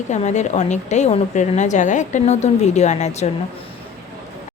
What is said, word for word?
আমাদের অনেকটাই অনুপ্রেরণা জাগায় একটা নতুন ভিডিও আনার জন্য।